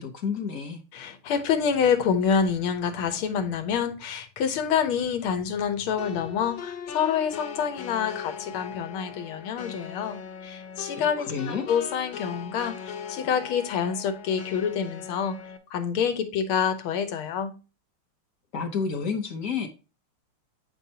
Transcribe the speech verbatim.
또 궁금해. 해프닝을 공유한 인연과 다시 만나면 그 순간이 단순한 추억을 넘어 서로의 성장이나 가치관 변화에도 영향을 줘요. 어, 시간이 그래? 지나도 쌓인 경험과 시각이 자연스럽게 교류되면서 관계의 깊이가 더해져요. 나도 여행 중에